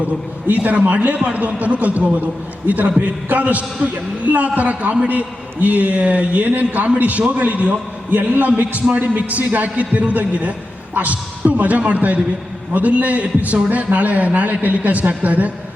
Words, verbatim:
ಈ ಥರ ಮಾಡಲೇಬಾರ್ದು ಅಂತಲೂ ಕಲ್ತ್ಕೋಬೋದು. ಈ ಥರ ಬೇಕಾದಷ್ಟು ಎಲ್ಲ ಥರ ಕಾಮಿಡಿ, ಈ ಏನೇನು ಕಾಮಿಡಿ ಶೋಗಳಿದೆಯೋ ಎಲ್ಲ ಮಿಕ್ಸ್ ಮಾಡಿ ಮಿಕ್ಸಿಗೆ ಹಾಕಿ ತಿರುವುದಂಗಿದೆ. ಅಷ್ಟು ಮಜಾ ಮಾಡ್ತಾಯಿದ್ದೀವಿ. ಮೊದಲನೇ ಎಪಿಸೋಡೇ ನಾಳೆ ನಾಳೆ ಟೆಲಿಕಾಸ್ಟ್ ಆಗ್ತಾಯಿದೆ.